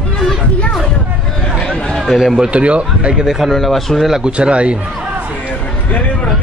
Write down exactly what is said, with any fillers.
El envoltorio hay que dejarlo en la basura y la cuchara ahí.